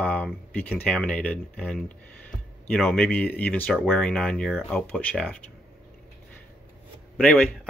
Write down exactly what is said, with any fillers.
um, be contaminated, and you know, maybe even start wearing on your output shaft. But anyway,